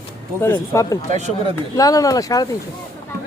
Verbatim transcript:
পাবেন চারশো করে দিয়ে না না না সাড়ে তিনশো